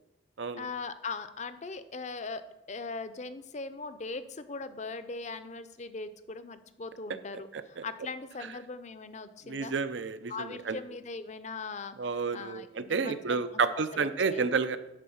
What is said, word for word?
అవును. ఆహ్, ఆహ్, అంటే ఆహ్, ఆహ్, జెంట్స్ ఏమో డేట్స్ కూడా బర్త్‌డే, యానివర్సరీ డేట్స్ కూడా మర్చిపోతూ ఉంటారు. అట్లాంటి సందర్భం ఏమైనా వచ్చిందా? నిజమే. ఆ నిజమే. అన్ విషయం మీద ఏమైనా అవును. ఆహ్, ఈ అంటే ఇప్పుడు మధ్య కపుల్స్ అంటే మనస్పర్ధలొచ్చాయా? జనరల్‌గా